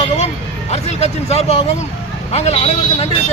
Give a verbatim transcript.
அரசியல் கட்சியின் சார்பாகவும் நாங்கள் அனைவருக்கும் நன்றி